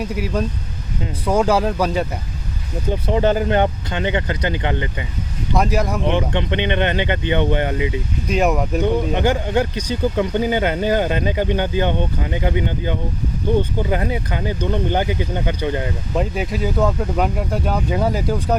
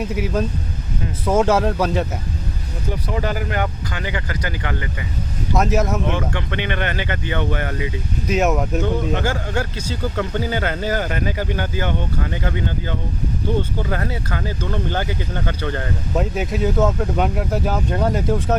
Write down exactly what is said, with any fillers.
तकरीबन सौ डॉलर बन जाता है। मतलब सौ डॉलर में आप खाने का खर्चा निकाल लेते हैं? हाँ जी अल्हम्दुलिल्लाह। और कंपनी ने रहने का दिया हुआ है ऑलरेडी? दिया हुआ, बिल्कुल तो दिया। अगर अगर किसी को कंपनी ने रहने रहने का भी ना दिया हो, खाने का भी ना दिया हो, तो उसको रहने खाने दोनों मिला के कितना खर्च हो जाएगा? भाई देखे जाए तो आप पे डिपेंड करता है, जहाँ आप जगह लेते हो उसका